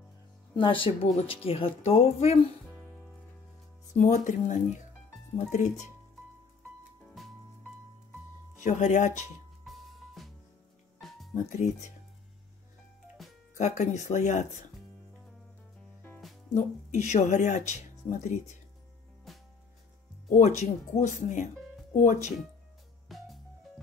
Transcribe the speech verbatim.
Наши булочки готовы. Смотрим на них. Смотрите. Еще горячие. Смотрите, как они слоятся. Ну, еще горячие. Смотрите. Очень вкусные. Очень.